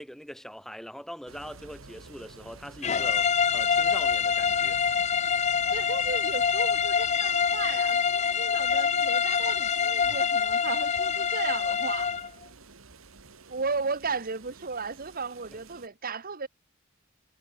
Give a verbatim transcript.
那个那个小孩，然后到哪吒二最后结束的时候，他是一个呃青少年的感觉。对，但是也说不出这样的话呀。不晓得哪吒到底经历过什么才会说出这样的话。我我感觉不出来，所以反正我觉得特别尬，特别。